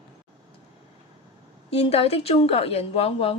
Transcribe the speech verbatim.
現代的中國人往往